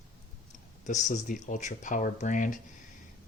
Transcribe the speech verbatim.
This is the Ultra Power brand.